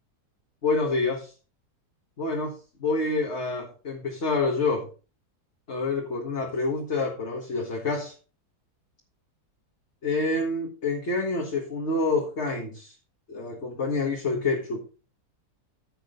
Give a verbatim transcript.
Buenos días. Bueno, voy a empezar yo, a ver, con una pregunta para ver si la sacás. ¿En, en qué año se fundó Heinz, la compañía que hizo el ketchup?